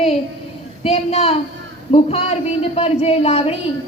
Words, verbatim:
તેમના મુખાર બિંદ પર જે લાગણી